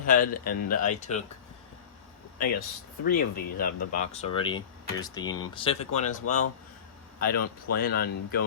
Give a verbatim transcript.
head, and I took, I guess, three of these out of the box already. Here's the Union Pacific one as well. I don't plan on going